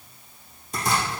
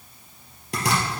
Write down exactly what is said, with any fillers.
(no speech)